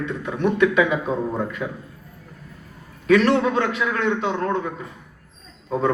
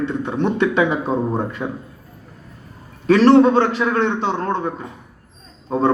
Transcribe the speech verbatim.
ಅಂತಿರ್ತಾರೆ, ಮುತ್ತಿಟ್ಟಂಗೆ ಅಕ್ಕವ್ರು ಒಬ್ಬೊಬ್ಬರು ಅಕ್ಷರ. ಇನ್ನೂ ಒಬ್ಬೊಬ್ಬರು ಅಕ್ಷರಗಳಿರ್ತಾವ್ರು ನೋಡ್ಬೇಕು. ಒಬ್ಬರು